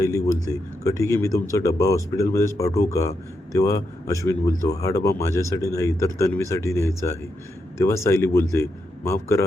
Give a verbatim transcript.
सायली बोलते, का ठीक आहे मी तुमचा डब्बा हॉस्पिटलमध्येच पाठवू का? तेव्हा अश्विन बोलतो, हा डबा माझ्यासाठी नाही तर तन्वीसाठी न्यायचा आहे. तेव्हा सायली बोलते, माफ करा